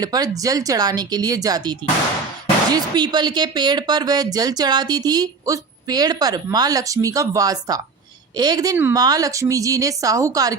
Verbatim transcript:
पर जल चढ़ाने के लिए जाती थी। जिस पीपल के पेड़ पर वह जल चढ़ाती थी उस पेड़ पर माँ लक्ष्मी का वास था। एक दिन माँ लक्ष्मी जी ने साहूकार